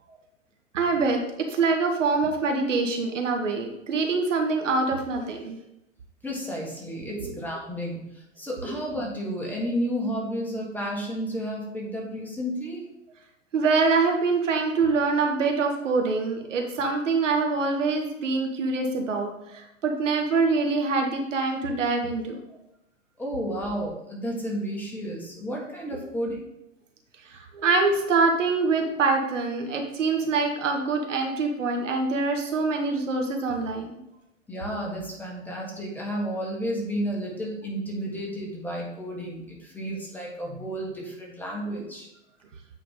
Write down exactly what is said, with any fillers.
I bet it's like a form of meditation in a way, creating something out of nothing. Precisely, it's grounding. So, how about you? Any new hobbies or passions you have picked up recently? Well, I have been trying to learn a bit of coding. It's something I have always been curious about, but never really had the time to dive into. Oh, wow, that's ambitious. What kind of coding? I'm starting with Python. It seems like a good entry point, and there are so many resources online. Yeah, that's fantastic. I have always been a little intimidated by coding. It feels like a whole different language.